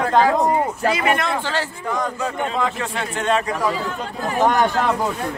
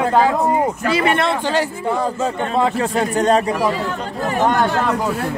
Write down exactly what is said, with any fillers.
Nimeni n-a înțeles nimic. Stai, bă, că fac eu să înțeleagă toată. Da, așa, boșule.